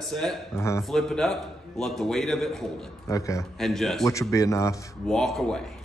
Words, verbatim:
set, uh-huh. flip it up, let the weight of it hold it. Okay. And just... which would be enough? Walk away.